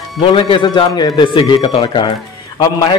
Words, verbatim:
बोल रहे कैसे जान गए देसी घी का तड़का है। अब महक